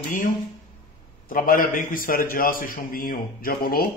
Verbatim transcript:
Chumbinho trabalha bem com esfera de aço e chumbinho de abolô.